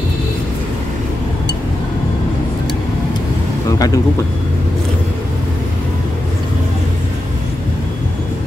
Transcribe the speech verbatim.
Còn cá Trung Quốc rồi.